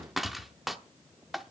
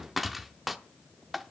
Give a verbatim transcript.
(no speech)